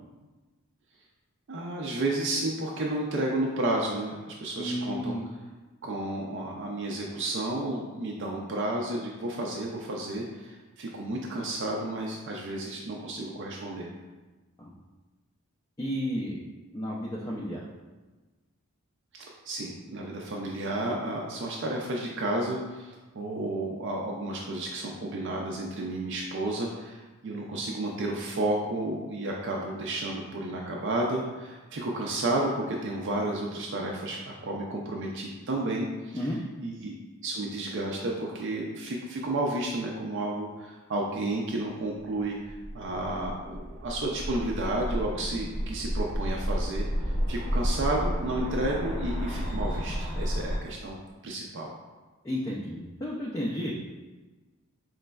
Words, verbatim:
Ah, às vezes sim, porque não entrego no prazo, né. As pessoas contam Hum. com a a minha execução, me dão um prazo, eu digo: "Vou fazer, vou fazer", fico muito cansado, mas às vezes não consigo corresponder. Tá. E na vida familiar? Sim, na vida familiar, ah, são as tarefas de casa Oh. ou a algumas coisas que são combinadas entre mim e minha esposa, e eu não consigo manter o foco e acabo deixando por inacabado. Fico cansado, porque tenho várias outras tarefas a qual me comprometi também, Uhum. e e isso me desgasta, porque fico fico mal visto, né, como algo alguém que não conclui a o a sua disponibilidade ou ao que se o que se propõe a fazer. Fico cansado, não entrego e e fico mal visto. Essa é a questão principal. Entendi. Pelo que eu entendi